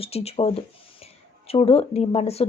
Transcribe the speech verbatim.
సృష్టించుకోవద్దు. చూడు, నీ మనసు